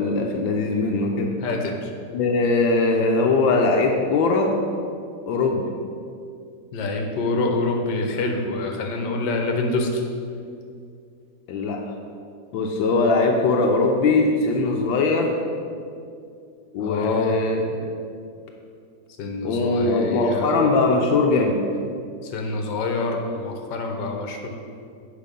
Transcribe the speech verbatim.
في اللذيذ منه كده. هات يا باشا. آه، هو لعيب كورة أوروبي. لعيب كورة أوروبي، حلو. خلينا نقول ليفاندوسكي. لا، بص هو لعيب كورة أوروبي سنه صغير و... اه سنه صغير ومؤخرا بقى مشهور جامد. سنه صغير مؤخرا بقى مشهور.